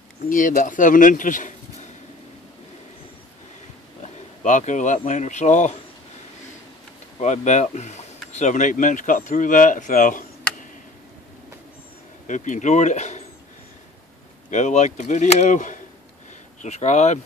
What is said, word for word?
Yeah, about seven inches. Baco Laplander saw. Probably about seven, eight minutes cut through that. So, hope you enjoyed it. Go like the video, subscribe.